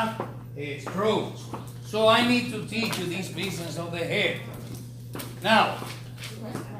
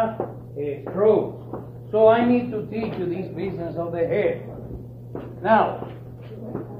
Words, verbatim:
uh, screws. So I need to teach you this business of the head. Now,